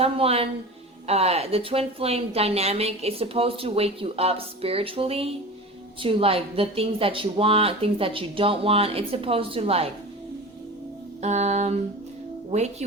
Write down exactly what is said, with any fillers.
someone, uh, the twin flame dynamic is supposed to wake you up spiritually to like the things that you want, things that you don't want. It's supposed to like um, wake you